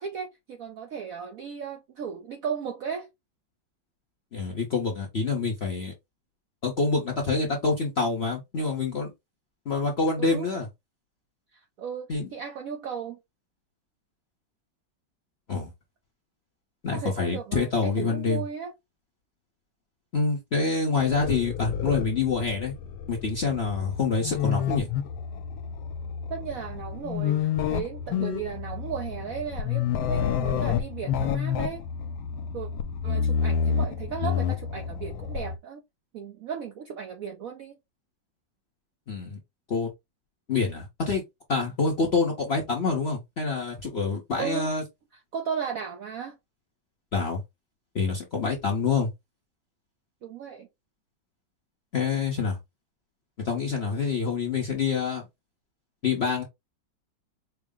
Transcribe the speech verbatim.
thích ấy thì còn có thể ờ, đi ờ, thử đi câu mực ấy. À, đi câu mực à? Ý là mình phải ở câu mực là tao thấy người ta câu trên tàu mà, nhưng mà mình có mà mà câu ban đêm Ừ, nữa ừ thì thì ai có nhu cầu ồ, lại tao còn thấy cũng phải được thuê mà, tàu em đi thấy ban cũng đêm. vui á. Ừ, thế ngoài ra thì à lúc này mình đi mùa hè đấy, mình tính xem là hôm đấy sẽ còn nóng không nhỉ? Tất nhiên là nóng rồi, đấy tại bởi vì là nóng mùa hè đấy nên là mình mình muốn là đi biển cho mát đấy, rồi mà chụp ảnh thấy mọi thấy các lớp người ta chụp ảnh ở biển cũng đẹp nữa, mình lớp mình cũng chụp ảnh ở biển luôn đi. Ừ. Cô biển à? À thế à đúng rồi, Cô Tô nó có bãi tắm mà đúng không? Hay là chụp ở bãi Ừ, ờ, Cô Tô là đảo mà. đảo thì nó sẽ có bãi tắm đúng không? Đúng vậy. Ê, xem nào, người ta nghĩ xem nào, thế thì hôm nay mình sẽ đi ờ, đi ba